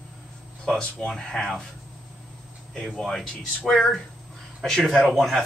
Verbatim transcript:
plus one half A Y T squared. I should have had a one half